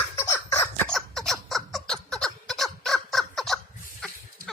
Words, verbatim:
(no speech)